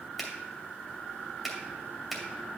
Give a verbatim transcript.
(no speech)